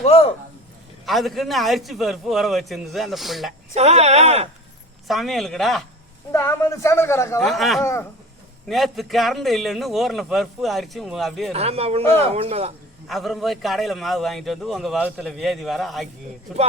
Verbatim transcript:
ஓ அதுக்குன்னு அரிசி பருப்பு உர வச்சிருந்தது அந்த பிள்ளை. சமையலுக்குடா இந்த ஆமா இந்த சேனல்காரக்கா நேத்து கரண்ட் இல்லைன்னு ஊர்ல பருப்பு அரிசி அப்படியே உண்மைதான். அப்புறம் போய் கடையில மாவு வாங்கிட்டு வந்து உங்க வகுத்துல வேதி வர ஆக்கி